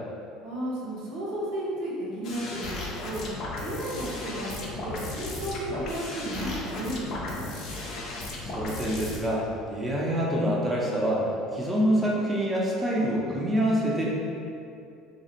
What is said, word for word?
ああ、その創造性について気になってるんですけど、エーアイ の進化って現象に新しい何かいるんですか？その点ですが、エーアイ アートの新しさは既存の作品やスタイルを組み合わせて